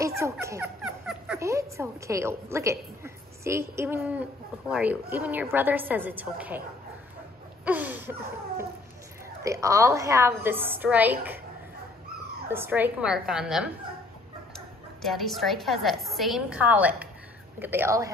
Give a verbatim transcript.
It's okay. It's okay. Oh, look at, see, even, who are you? Even your brother says it's okay. They all have the strike, the strike mark on them. Daddy Strike has that same colic. Look at, they all have